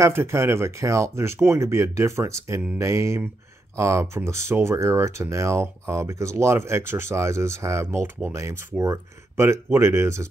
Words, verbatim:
have to kind of account, there's going to be a difference in name uh, from the silver era to now, uh, because a lot of exercises have multiple names for it. But it, what it is is